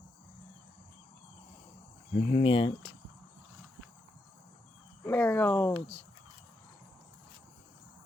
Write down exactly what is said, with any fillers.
mint, marigolds.